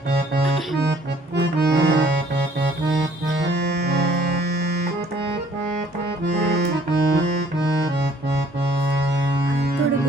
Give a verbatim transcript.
(no speech)